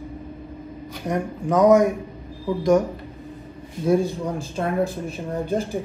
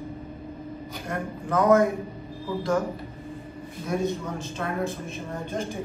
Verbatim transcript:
And now I put the, there is one standard solution. I just